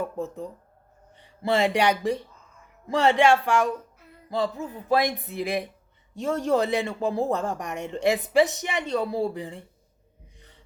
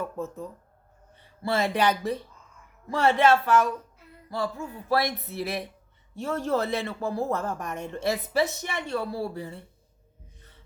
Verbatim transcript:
ọ̀pọ̀tọ́ mọ̀ ọ́ dá gbé mọ̀ ọ́ dá fa o mọ̀ proof point rẹ yóò yọ ọ lẹ́nu pọ̀ mọ́ wà bàbá rẹ lọ especially ọmọ obìnrin